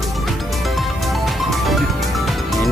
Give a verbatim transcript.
(no speech)